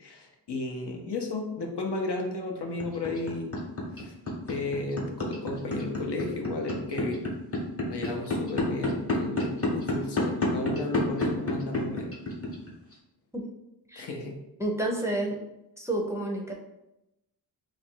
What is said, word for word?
Y, y eso, después más grande, otro amigo por ahí, eh, co- compañero del colegio, igual el Kevin. La llevamos súper bien, el, el, el Fulso. Aún hablo con él, nos mandamos memes. Entonces, su comunicación